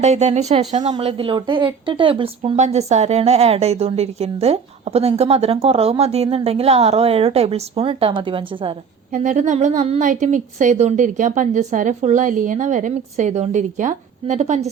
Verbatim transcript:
Add ചെയ്തതിന് ശേഷം നമ്മൾ ഇതിലോട്ട് എട്ട് ടേബിൾ സ്പൂൺ പഞ്ചസാരയാണ് ആഡ് ചെയ്തുകൊണ്ടിരിക്കുന്നത്. അപ്പോൾ നിങ്ങൾക്ക് മധുരം കുറവ് മതി എന്നുണ്ടെങ്കിൽ ആറോ ഏഴോ ടേബിൾ സ്പൂൺ ഇട്ടാൽ മതി പഞ്ചസാര. എന്നിട്ട് നമ്മൾ നന്നായിട്ട് മിക്സ് ചെയ്തുകൊണ്ടിരിക്കുക. പഞ്ചസാര ഫുൾ അലിയണ വരെ മിക്സ് ചെയ്തുകൊണ്ടിരിക്കുക. എന്നിട്ട് പഞ്ചസാര